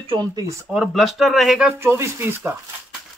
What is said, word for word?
चौंतीस और ब्लस्टर रहेगा चौबीस पीस का।